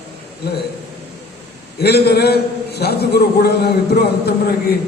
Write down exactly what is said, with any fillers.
ಹೇಳಿದರೆ ಶಾಸಕರು ಕೂಡ ನಾವಿಬ್ಬರು ಅಂತಮರಾಗಿ